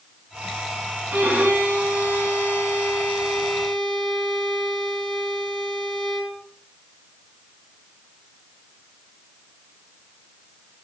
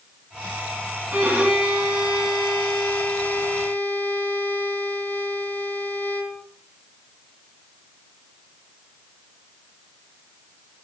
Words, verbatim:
(no speech)